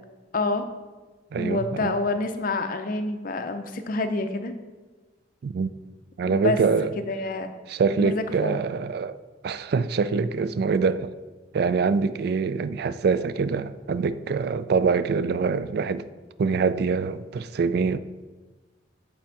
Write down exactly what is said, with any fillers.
اه. ايوه وبتاع، ايوه. ونسمع اغاني بقى، موسيقى هاديه كده. مم. على بس فكرة كده يا مزاج شكلك فل. آه، شكلك اسمه ايه ده، يعني عندك ايه، يعني حساسة كده، عندك آه، طبع كده اللي هو الواحد تكوني هادية وترسمي.